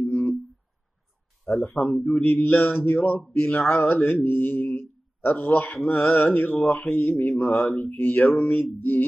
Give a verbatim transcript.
الحمد لله رب العالمين الرحمن الرحيم مالك يوم الدين